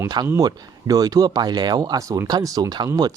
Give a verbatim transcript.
ทั้งหมดโดยทั่วไปแล้วอสูรขั้นสูงทั้งหมด